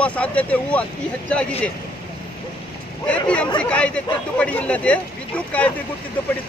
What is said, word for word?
ಸಾಧ್ಯತೆ ಹೂ ಅತಿ ಹೆಚ್ಚಾಗಿದೆ. ಎಪಿಎಂಸಿ ಕಾಯ್ದೆ ತಿದ್ದುಪಡಿ ಇಲ್ಲದೆ ವಿದ್ಯುತ್ ಕಾಯ್ದೆಗೂ ತಿದ್ದುಪಡಿ